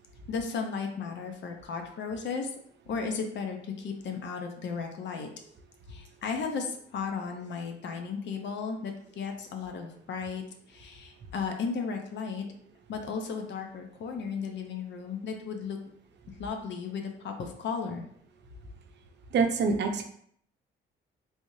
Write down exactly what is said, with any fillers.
Does sunlight matter for cockroaches, or is it better to keep them out of direct light? I have a spot on my dining table that gets a lot of bright, uh, indirect light, but also a darker corner in the living room that would look lovely with a pop of color. That's an ex-